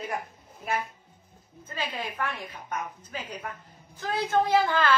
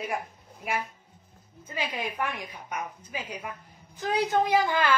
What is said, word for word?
这个你看，这边可以放你的卡包，这边可以放。最重要的